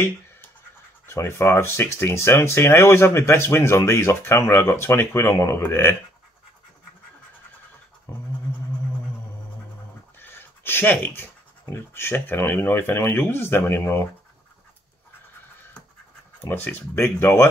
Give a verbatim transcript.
twenty-five, sixteen, seventeen. I always have my best wins on these off camera. I got twenty quid on one over there. Check. Check. I don't even know if anyone uses them anymore. Unless it's big dollar.